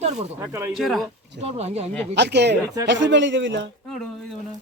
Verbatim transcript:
ಅದಕ್ಕೆ ಹೆಸರು ಬೆಳೆ ಇದೆವಿಲ್ಲ ನೋಡು ಇದವನ